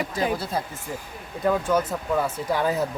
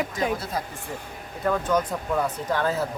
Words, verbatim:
থাকতেছে। এটা আবার জল ছাপ করা আছে, এটা আড়াই হাত